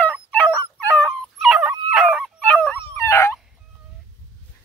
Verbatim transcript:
(no speech)